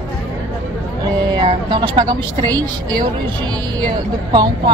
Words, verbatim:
É, então nós pagamos três euros de, do pão com